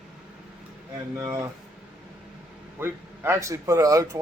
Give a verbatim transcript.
And uh, we actually put an oh twenty